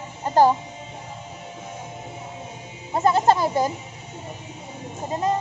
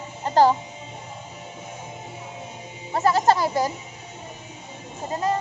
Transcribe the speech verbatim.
Ito. Masakit sa ngipin? Pwede na yan.